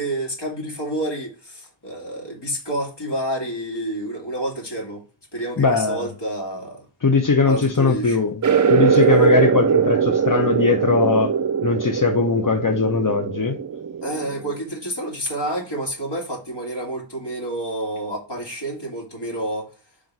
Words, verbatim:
scambio di favori, eh, biscotti vari. Una, una volta c'erano, speriamo che questa Beh, volta tu dici che non ci sono più, tu dici che magari qualche intreccio strano dietro non ci sia comunque anche al giorno d'oggi? Eh, qualche intreccio strano ci sarà anche, ma secondo me è fatto in maniera molto meno appariscente, molto meno